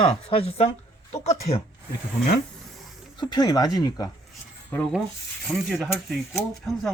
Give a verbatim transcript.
사실상 똑같아요. 이렇게 보면 수평이 맞으니까. 그리고 정지를 할 수 있고 평상